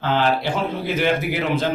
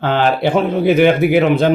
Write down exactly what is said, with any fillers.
আর এখন একদিকে রমজান